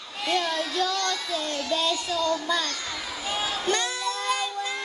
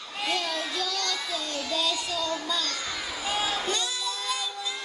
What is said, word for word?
Pero yo te beso más.